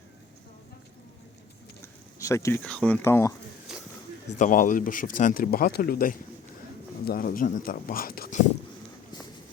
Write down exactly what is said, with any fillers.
Ще кілька хвилин тому здавалось би, що в центрі багато людей, а зараз вже не так багато.